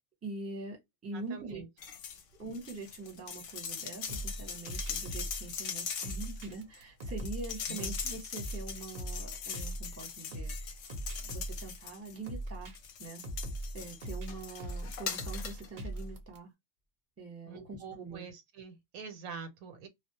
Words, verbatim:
E e o único jeito Exatamente. o único jeito de mudar uma coisa dessa, sinceramente, do jeito que a internet vive, né, seria Uhum. justamente você ter uma, eh, como posso dizer, você tentar limitar, né, eh, ter uma posição que você tenta limitar, eh, o Um pouco consumo. esse exato. E